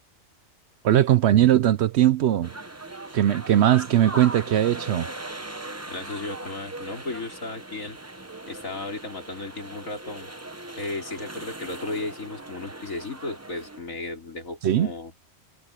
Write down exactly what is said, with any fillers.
Hola compañero, tanto tiempo. ¿Qué me- qué más? ¿Qué me cuenta? ¿Qué ha hecho? La socio, ¿qué más? No, pues yo estaba aquí, en- estaba ahorita matando el tiempo un rato. Eh, sí se acuerda que el otro día hicimos como unos pisecitos, pues me dejó ¿Sí? como,